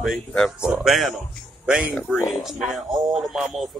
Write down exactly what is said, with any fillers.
baby. Savannah, Bainbridge, man. All of my motherfuckers.